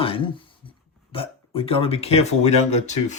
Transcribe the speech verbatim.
fine, but we've got to be careful we don't go too